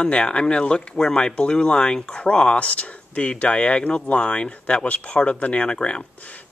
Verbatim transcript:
On that, I'm going to look where my blue line crossed the diagonal line that was part of the nanogram.